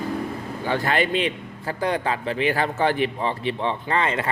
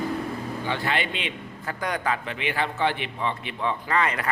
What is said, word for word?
เราใช้มีดคัตเตอร์ตัดแบบนี้ครับก็หยิบออกหยิบออกง่ายนะครับ